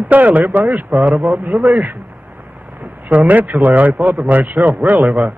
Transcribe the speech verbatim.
entirely by his power of observation. So naturally I thought to myself, well, if I